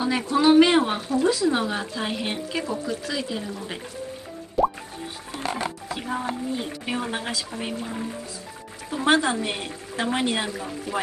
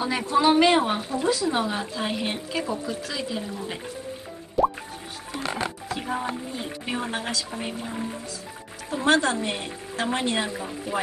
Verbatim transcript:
ね、この面はほぐすのが大変。結構くっついてるので。そしたら内側にこれを流し込みます。とまだねダマになるのは怖い。